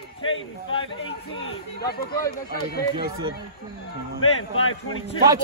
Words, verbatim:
Caden, five eighteen. Ben, five twenty-two.